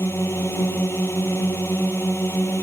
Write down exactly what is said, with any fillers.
(no speech)